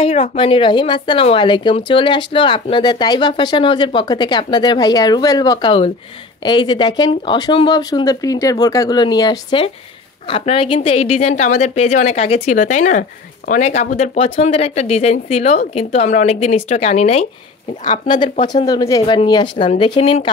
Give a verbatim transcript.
রহমানির রহিম। আসসালামু আলাইকুম। চলে আসলো আপনাদের তাইবা ফ্যাশন হাউসের পক্ষ থেকে আপনাদের ভাইয়া রুবেল বকাউল। এই যে দেখেন অসম্ভব সুন্দর প্রিন্টের বোরকাগুলো নিয়ে আসছে। আপনারা কিন্তু এই ডিজাইনটা আমাদের পেজে অনেক আগে ছিল, তাই না? অনেক আপুদের পছন্দের একটা ডিজাইন ছিল, কিন্তু আমরা অনেক দিন স্টকে আনি নাই। আপনাদের পছন্দ অনুযায়ী এবার নিয়ে আসলাম। দেখে নিন।